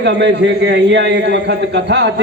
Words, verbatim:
ગમે છે કે અહીંયા એક વખત કથા હતી।